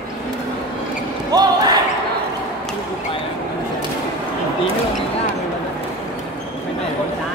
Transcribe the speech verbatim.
โอ้ยไปแล้วตีเรื่องมันยากเลยมันไม่ได้คนช้า